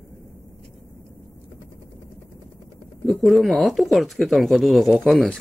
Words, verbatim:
で、これをまあ後からつけたのかどうだかわかんないです